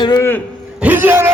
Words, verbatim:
를 해제하라.